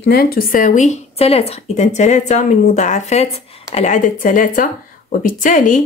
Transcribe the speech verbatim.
اثنان تساوي ثلاثة. إذا ثلاثة من مضاعفات العدد ثلاثة، وبالتالي